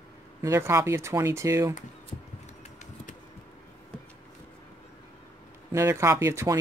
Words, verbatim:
Another copy of twenty-two. Another copy of twenty.